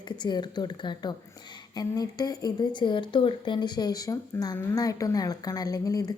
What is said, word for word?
ചേർത്ത് കൊടുക്കുക കേട്ടോ. എന്നിട്ട് ഇത് ചേർത്ത് കൊടുത്തതിന് ശേഷം നന്നായിട്ടൊന്ന് ഇളക്കണം, അല്ലെങ്കിൽ ഇത്